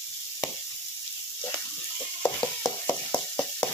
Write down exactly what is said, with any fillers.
(no speech)